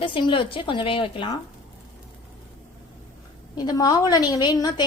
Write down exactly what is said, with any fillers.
சிம்ல வச்சு கொஞ்சம் வேக வைக்கலாம். இந்த மாவுல நீங்க வேணும்னா